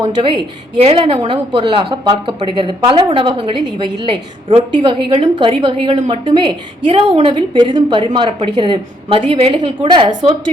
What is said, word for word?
போன்றவை ஏளன உணவுப் பொருளாக பார்க்கப்படுகிறது. பல உணவகங்களில் இவை இல்லை. ரொட்டி வகைகளும் கறி வகைகளும் மட்டுமே இரவு உணவில் பெரிதும் பரிமாறப்படுகிறது. மதிய வேளைகள் கூட சோற்றை